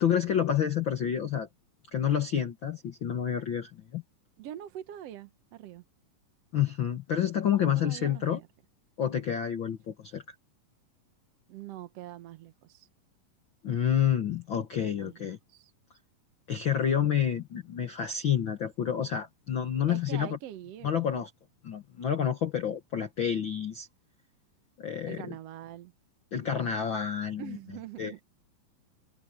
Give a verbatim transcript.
¿Tú crees que lo pase desapercibido? O sea, que no lo sientas y si no me voy a Río de Janeiro. Yo no fui todavía a Río. Ujú. Pero eso está como que más al Todavía no voy centro a Río. o te queda igual un poco cerca. No, queda más lejos. Mm, ok, Queda más ok. lejos. Es que Río me, me fascina, te juro. O sea, no, no me Es que fascina hay porque que no lo ir. conozco. No, no lo conozco, pero por las pelis, El eh, carnaval. el carnaval, obviamente.